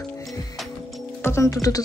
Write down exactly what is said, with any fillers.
Potem tu, tu, tu,